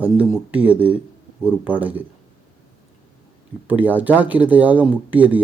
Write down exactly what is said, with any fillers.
வந்து முட்டியது ஒரு படகு. இப்படி அஜாக்கிரதையாக முட்டியது